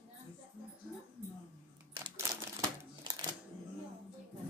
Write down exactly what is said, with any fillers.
(no speech)